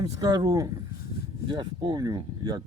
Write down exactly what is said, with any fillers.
Скажу, я ж пам'ятаю, як